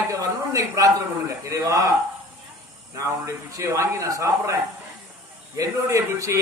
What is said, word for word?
வரணும்னு இன்னைக்கு பிரார்த்தனை பண்ணுங்க. இறைவா, நான் உன்னுடைய பிச்சையை வாங்கி நான் சாப்பிடுறேன். என்னுடைய பிச்சையை